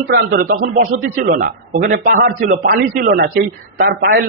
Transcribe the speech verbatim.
প্রান্তরে, তখন বসতি ছিল না, ওখানে পাহাড় ছিল, পানি ছিল না, সেই তার পায়ের